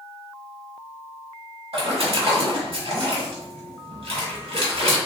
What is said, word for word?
(no speech)